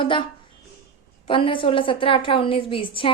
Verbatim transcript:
पंद्रह सोलह सत्रह अठारह उन्नीस बीस